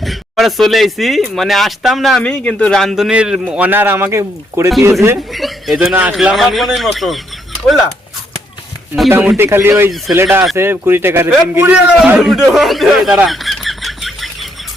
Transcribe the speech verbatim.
চলে এসেছি, মানে আসতাম না আমি, কিন্তু রান্ধনির অনার আমাকে করে দিয়েছে, এই জন্য আসলাম। মোটামুটি খালি ওই ছেলেটা আছে কুড়ি টাকার দাঁড়া